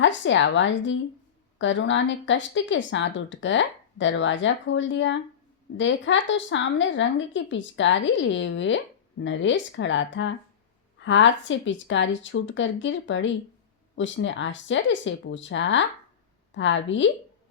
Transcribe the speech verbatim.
हर्ष से आवाज़ दी। करुणा ने कष्ट के साथ उठकर दरवाज़ा खोल दिया। देखा तो सामने रंग की पिचकारी लिए हुए नरेश खड़ा था। हाथ से पिचकारी छूटकर गिर पड़ी। उसने आश्चर्य से पूछा, भाभी